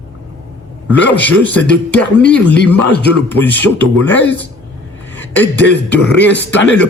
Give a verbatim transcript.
Leur jeu, c'est de ternir l'image de l'opposition togolaise et de, de réinstaller le